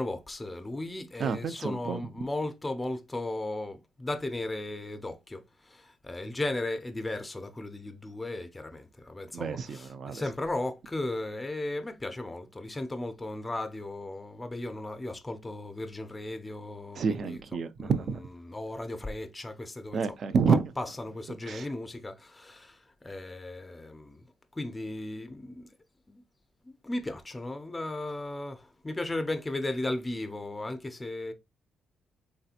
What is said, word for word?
box lui e ah, sono molto molto da tenere d'occhio. Eh, il genere è diverso da quello degli U due, chiaramente. Vabbè, insomma, Beh, sì, è sempre rock e a me piace molto. Li sento molto in radio. Vabbè, io, non ho, io ascolto Virgin Radio, sì, quindi, anch'io. Insomma, o Radio Freccia, queste dove eh, insomma, passano questo genere di musica. Eh, quindi mi piacciono. Uh, mi piacerebbe anche vederli dal vivo, anche se